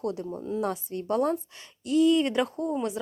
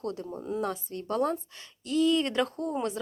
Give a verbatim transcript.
переходимо на свій баланс і відраховуємо